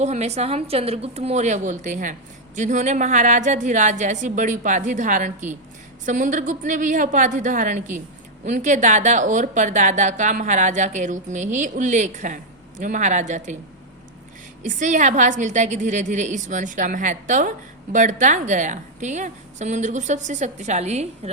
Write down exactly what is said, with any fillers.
को हमेशा हम चंद्रगुप्त मौर्य बोलते हैं, जिन्होंने महाराजा धीराज जैसी बड़ी उपाधि धारण की। समुद्रगुप्त ने भी यह उपाधि धारण की। उनके दादा और परदादा का महाराजा के रूप में ही उल्लेख है, जो महाराजा थे। इससे यह आभास मिलता है कि धीरे धीरे इस वंश का महत्व बढ़ता गया। ठीक है, समुद्रगुप्त सबसे शक्तिशाली